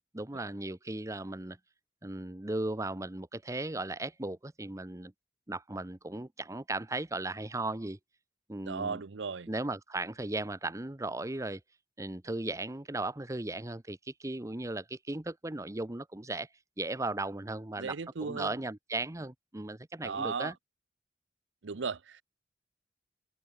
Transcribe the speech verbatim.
Đúng là nhiều khi là mình, ừm, đưa vào mình một cái thế, gọi là, ép buộc á, thì mình đọc mình cũng chẳng cảm thấy, gọi là, hay ho gì. Đó, Ừm, đúng rồi. nếu mà khoảng thời gian mà rảnh rỗi rồi, ừm, thư giãn, cái đầu óc nó thư giãn hơn thì cái cái, cũng như là, cái kiến thức với nội dung nó cũng sẽ dễ vào đầu mình hơn, mà Dễ đọc tiếp nó thu cũng đỡ hơn. nhàm chán hơn. Ừm, mình thấy cách này cũng được á. Đó, đúng rồi.